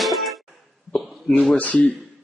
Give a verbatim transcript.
Nous voici